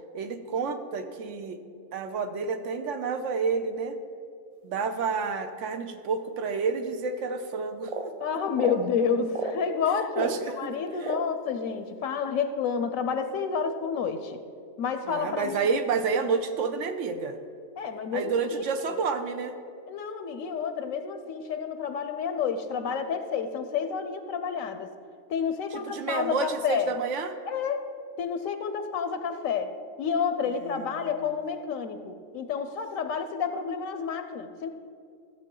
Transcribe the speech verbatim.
Ele conta que a avó dele até enganava ele, né? Dava carne de porco para ele e dizia que era frango. Ah, meu Deus. É igual a gente. O marido, nossa, gente, fala, reclama, trabalha seis horas por noite. Mas fala ah, pra mas, aí, mas aí a noite toda, né, amiga? É, mas aí durante o dia só dorme, né? Não, amiga, e outra, mesmo assim, chega no trabalho meia-noite, trabalha até seis, são seis horinhas trabalhadas. Tem não sei tipo quantas de meia-noite e seis da manhã? É, tem não sei quantas pausas café. E outra, ele hum. trabalha como mecânico. Então, só trabalha se der problema nas máquinas. Se